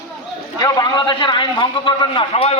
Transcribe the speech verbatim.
কেউ বাংলাদেশের আইন ভঙ্গ করবেন না, সবাই